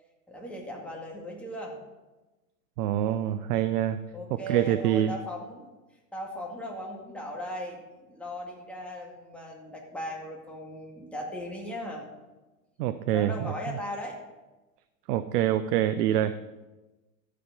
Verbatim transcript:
Là bây giờ chạm vào lời hứa chưa? Ồ, hay nha. Ok, Ok thì thì tao phóng tao phóng ra quán bún đậu đây, lo đi ra mà đặt bàn rồi còn trả tiền đi nhá. ok, Sáng nào gọi cho tao đấy. ok, ok, đi đây.